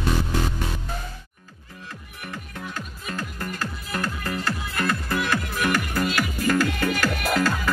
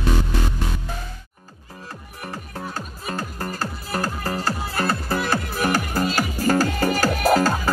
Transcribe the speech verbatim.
(no speech)